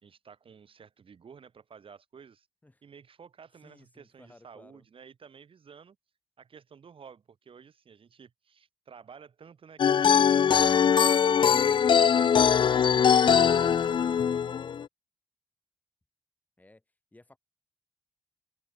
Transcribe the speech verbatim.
a gente está com um certo vigor, né, para fazer as coisas e meio que focar também Sim, nessas sim, questões de claro, claro. saúde, né, e também visando a questão do hobby, porque hoje, assim, a gente trabalha tanto, né, que É, e a